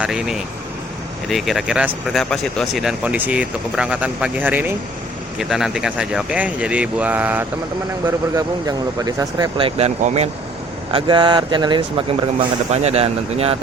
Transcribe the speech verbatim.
hari ini. Jadi kira-kira seperti apa situasi dan kondisi untuk keberangkatan pagi hari ini, kita nantikan saja, oke? Jadi buat teman-teman yang baru bergabung, jangan lupa di subscribe, like, dan komen agar channel ini semakin berkembang ke depannya, dan tentunya